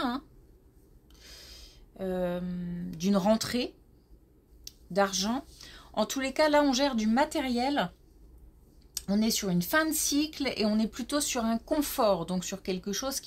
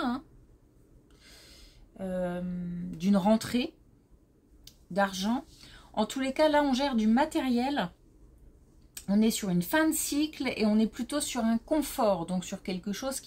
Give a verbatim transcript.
hein, euh, d'une rentrée d'argent. En tous les cas, là, on gère du matériel. On est sur une fin de cycle et on est plutôt sur un confort, donc sur quelque chose